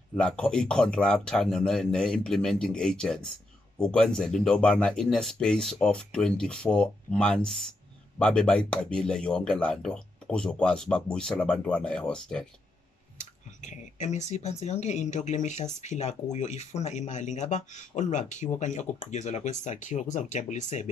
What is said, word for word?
la i-contractor ne-implementing agents ukwenzela into yobana in space of twenty-four months babe bayigqibile yonke lanto kuzokwazi bakubuyisela abantwana ehostel. Okay, M S C phansi yonke into kule mihla siphila kuyo ifuna imali. Ngaba olwakhiwo okanye okugqityezelwa kwesakhiwo kuza kutyabula isebe?